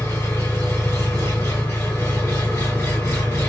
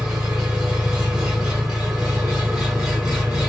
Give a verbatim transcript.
(no speech)